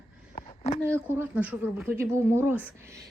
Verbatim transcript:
Ну, неакуратно, що зробити? Тоді був мороз,